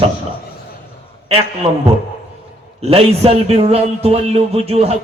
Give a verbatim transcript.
এক নম্বর লাইসাল বিররান তুওয়াল্লু বুজুহাকুম